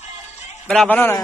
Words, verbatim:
Brava, non è?